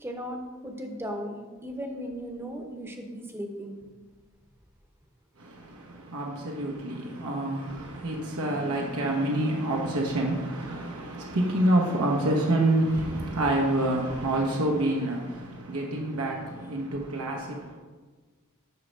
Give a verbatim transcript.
cannot put it down even when you know you should be sleeping. Absolutely. Uh, it's uh, like a mini obsession. Speaking of obsession, I've uh, also been uh, getting back into classic